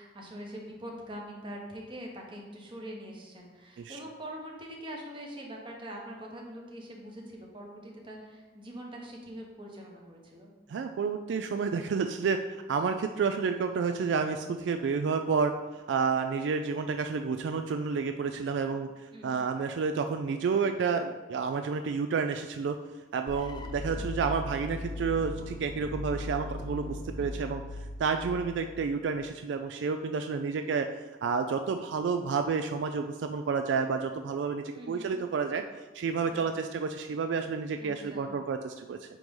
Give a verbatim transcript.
আসলে সে বিপদগামিতার থেকে তাকে একটু সরিয়ে নিয়ে এসছেন। এবং নিশ্চয়ই। পরবর্তীতে কি আসলে সেই ব্যাপারটা আপনার কথাগুলো কি সে বুঝেছিল? পরবর্তীতে তার জীবনটাকে সে কিভাবে পরিচালনা করেছিল? হ্যাঁ, পরবর্তী সময়ে দেখা যাচ্ছে যে আমার ক্ষেত্রেও আসলে এরকমটা হয়েছে যে আমি স্কুল থেকে বের হওয়ার পর আ নিজের জীবনটাকে আসলে গুছানোর জন্য লেগে পড়েছিলাম এবং হুম, আ হুম। আমি আসলে তখন নিজেও একটা আমার জীবনে একটা ইউ-টার্ন এসেছিল এবং দেখা যাচ্ছিল যে আমার ভাগিনার ক্ষেত্রেও ঠিক একই রকমভাবে সে আমার কথাগুলো বুঝতে পেরেছে এবং তার জীবনে কিন্তু একটা ইউ-টার্ন এসেছিল এবং সেও কিন্তু আসলে নিজেকে আ যত ভালোভাবে সমাজে উপস্থাপন করা যায় বা যত ভালোভাবে নিজেকে হুম, হুম। পরিচালিত করা যায়, সেইভাবে চলার চেষ্টা করেছে। সেভাবে আসলে নিজেকে আসলে আচ্ছা। কন্ট্রোল করার চেষ্টা করেছে।